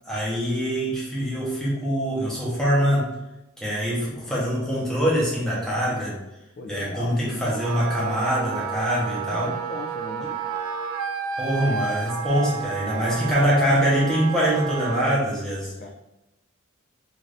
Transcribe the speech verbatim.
Aí a gente fi- eu fico, eu sou foreman, que aí eu fico fazendo controle assim da carga, Pô, é, como legal. tem que fazer uma camada da carga e Pô, tal. responsa, maneiro. Porra, uma responsa, cara. Ainda mais que cada carga ali tem quarenta toneladas, às vezes.